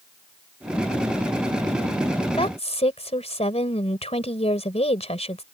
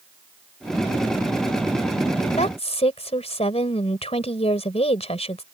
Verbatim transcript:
That's six or seven and twenty years of age, I should say.